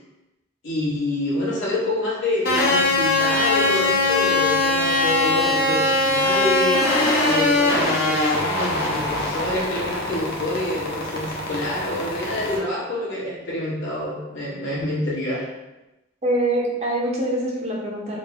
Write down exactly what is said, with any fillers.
Y bueno, saber un poco más de, de la continuidad de todo esto, de, de cómo fueron los episodios originales, eh, cuál era la relación entre profesores, qué es lo que más te gustó de, de tu experiencia escolar o cuál era de tu trabajo, lo que has experimentado, me, me, me intriga. Eh, ay, muchas gracias por la pregunta.